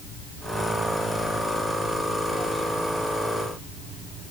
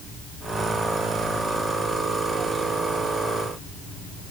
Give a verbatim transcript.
(no speech)